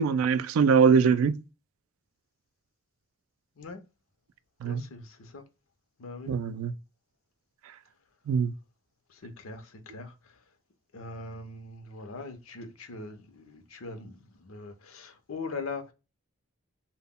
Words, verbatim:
On a l'impression de l'avoir déjà vu. Ouais, ouais. C'est ça. Bah oui. Ouais, ouais. Mm. C'est clair, c'est clair. Euh, voilà, et tu, tu, tu as... euh, oh là là,